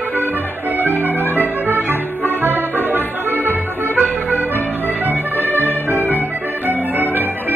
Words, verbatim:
(no speech)